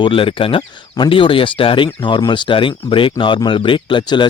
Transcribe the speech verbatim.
ஊரில் இருக்காங்க. வண்டியோடைய steering normal steering, break normal break, கிளச்சில்